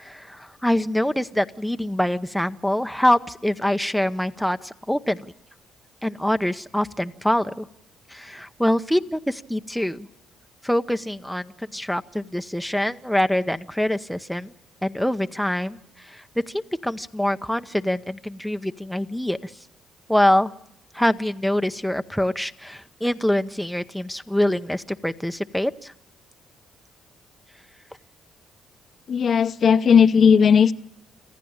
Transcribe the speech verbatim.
I've noticed that leading by example helps if I share my thoughts openly, and others often follow. Well, feedback is key too, focusing on constructive decision rather than criticism, and over time, the team becomes more confident in contributing ideas. Well, have you noticed your approach influencing your team's willingness to participate? Yes, definitely. When I